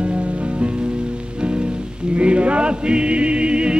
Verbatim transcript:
Mira así.